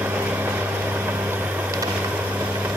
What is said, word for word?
(no speech)